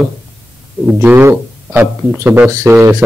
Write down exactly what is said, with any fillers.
जो आप सुबह से